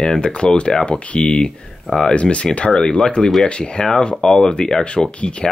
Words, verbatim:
and the closed Apple key uh, is missing entirely. Luckily, we actually have all of the actual keycap